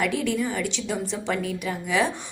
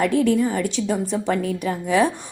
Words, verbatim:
அடி அடின்னு அடிச்சு தம்சம் பண்ணிடுறாங்க.